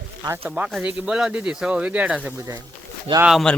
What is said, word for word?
આજ તો બાકા છે કે બોલાવી દીધી સો વિગાડા છે બધા જા અમારે